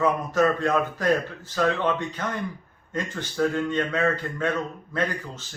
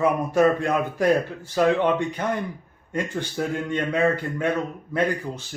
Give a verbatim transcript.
chromotherapy over there. But so I became interested in the American medical medical system.